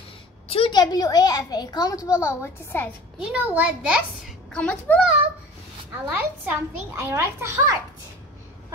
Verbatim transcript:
to W A F A. Comment below what it says. You know what this? Comment below. I like something. I like the heart.